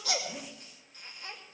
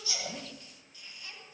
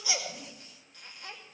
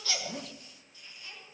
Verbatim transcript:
(no speech)